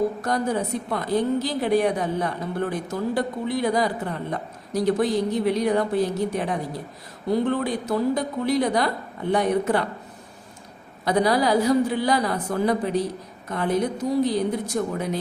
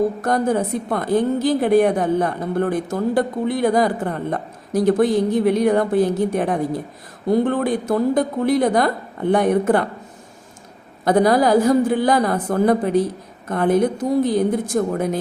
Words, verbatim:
உட்காந்து ரசிப்பான். எங்கேயும் கிடையாது அல்லாஹ், நம்மளுடைய தொண்டை குழியில தான் இருக்கிறான் அல்லாஹ். நீங்கள் போய் எங்கேயும் வெளியில தான் போய் எங்கேயும் தேடாதீங்க, உங்களுடைய தொண்டை குழியில தான் அல்லாஹ் இருக்கிறான். அதனால் அல்ஹம்துலில்லாஹ் நான் சொன்னபடி காலையில் தூங்கி எந்திரிச்ச உடனே